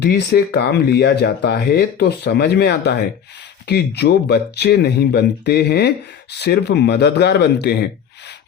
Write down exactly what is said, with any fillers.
बुद्धि से काम लिया जाता है तो समझ में आता है कि जो बच्चे नहीं बनते हैं सिर्फ मददगार बनते हैं।